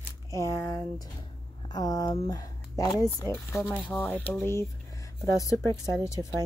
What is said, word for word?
And um, that is it for my haul, I believe. But I was super excited to find